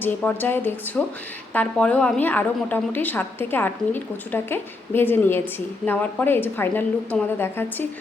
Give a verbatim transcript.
যে পর্যায়ে দেখছো তারপরেও আমি আরও মোটামুটি সাত থেকে আট মিনিট কচুটাকে ভেজে নিয়েছি। নেওয়ার পরে এই যে ফাইনাল লুক তোমাদের দেখাচ্ছি।